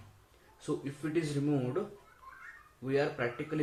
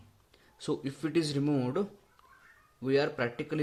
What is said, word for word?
So if it is removed, we are practically